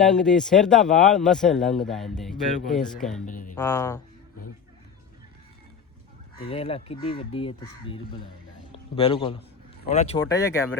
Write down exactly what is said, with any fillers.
ਲੰਘਦੀ ਸਿਰ ਦਾ ਵਾਲ ਮਸਲ ਲੰਘਦਾ ਇਹਦੇ ਵਿੱਚ ਇਸ ਕੈਮਰੇ ਦੇ ਵਿੱਚ। ਹਾਂ ਤੇ ਵੇਖ ਲੈ ਕਿੰਨੀ ਵੱਡੀ ਇਹ ਤਸਵੀਰ ਬਣਾਉਂਦਾ ਹੈ। ਬਿਲਕੁਲ ਉਹਦਾ ਛੋਟਾ ਜਿਹਾ ਕੈਮਰਾ